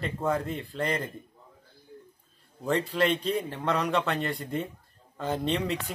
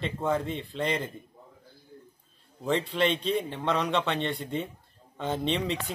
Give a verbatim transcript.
Tech వారిది flyer ఇది. White ఫ్లైకి number one గా పనిచేసిద్ది. Neem mixing